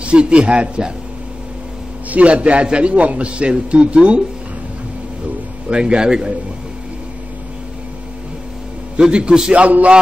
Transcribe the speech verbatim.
Siti Hajar. Siti Hajar iku wong Mesir dudu lenggawe kaya ngono. Dadi Gusti Allah